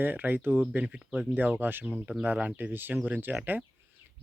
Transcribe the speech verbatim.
రైతు బెనిఫిట్ పొందే అవకాశం ఉంటుందా అలాంటి విషయం గురించి అంటే